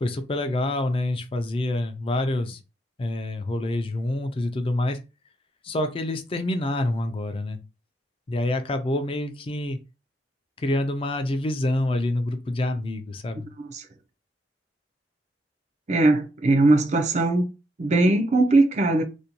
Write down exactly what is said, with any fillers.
Foi super legal, né, a gente fazia vários, eh, rolês juntos e tudo mais, só que eles terminaram agora, né. E aí acabou meio que criando uma divisão ali no grupo de amigos, sabe. Nossa. É, é uma situação bem complicada.